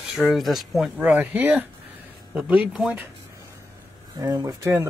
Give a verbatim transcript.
through this point right here, the bleed point, and we've turned the